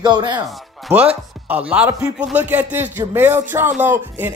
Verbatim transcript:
go down. But a lot of people look at this Jermell Charlo and